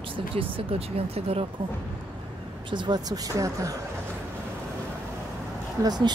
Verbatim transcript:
czterdziestego dziewiątego roku przez władców świata dla zniszczenia